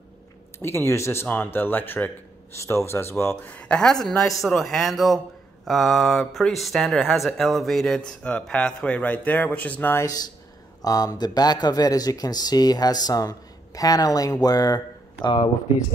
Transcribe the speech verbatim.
You can use this on the electric stoves as well. It has a nice little handle, uh, pretty standard. It has an elevated uh, pathway right there, which is nice. Um, the back of it, as you can see, has some paneling where uh, with these